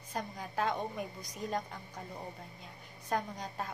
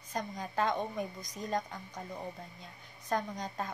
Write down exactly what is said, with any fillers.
Sa mga taong may busilak ang kalooban niya, sa mga tao